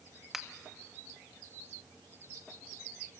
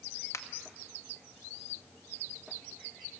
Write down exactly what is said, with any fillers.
(no speech)